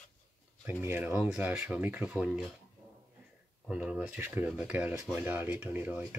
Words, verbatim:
meg milyen a hangzása, a mikrofonja. Gondolom ezt is különbe kell lesz majd állítani rajta.